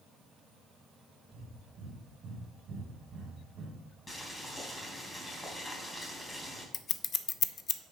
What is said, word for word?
(no speech)